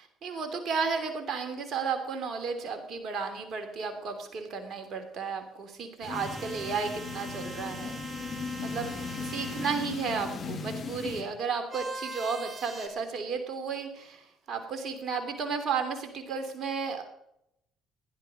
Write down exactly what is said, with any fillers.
नहीं वो तो क्या है, देखो टाइम के साथ आपको नॉलेज आपकी बढ़ानी पड़ती है, आपको अपस्किल करना ही पड़ता है, आपको सीखना है। आजकल एआई कितना चल रहा है, मतलब सीखना ही है, आपको मजबूरी है। अगर आपको अच्छी जॉब अच्छा पैसा चाहिए तो वही आपको सीखना है। अभी तो मैं फार्मास्यूटिकल्स में